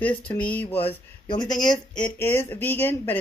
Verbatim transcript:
This to me was, the only thing is, it is vegan, but